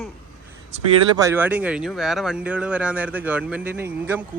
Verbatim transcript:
സ്പീഡിൽ പരിപാടിയും കഴിഞ്ഞു. വേറെ വണ്ടികൾ വരാൻ നേരത്തെ ഗവൺമെൻറ്റിന് ഇൻകം